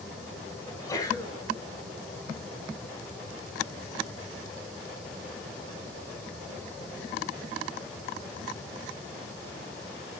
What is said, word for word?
(no speech)